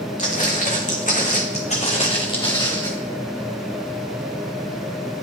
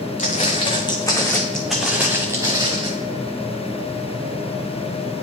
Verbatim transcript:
(no speech)